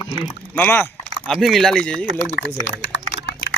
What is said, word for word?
मामा आप भी मिला लीजिए जी, लोग भी खुश रहेंगे।